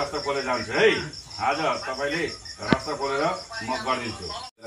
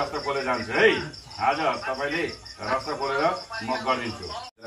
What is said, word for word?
रस्ता खोले जान्छ है। आज तपाईले रस्ता खोलेर म गरिदिन्छु।